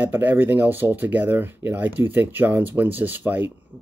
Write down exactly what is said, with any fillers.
But everything else altogether, you know, I do think Johns wins this fight.